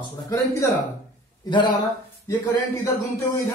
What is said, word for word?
current किधर आ रहा, इधर आ रहा, ये करंट इधर घूमते हुए इधर